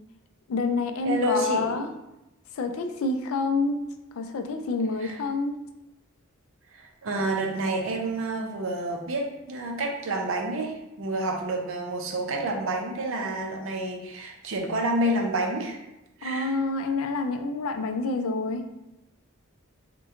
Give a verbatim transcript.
Đợt này em Hello có chị. sở thích gì không? Có sở thích gì mới không? À, đợt này em ờ, vừa biết ờ, cách làm bánh ấy, vừa học được ờ, một số cách làm bánh, thế là đợt này chuyển qua đam mê làm bánh. Ờ, em đã làm những loại bánh gì rồi?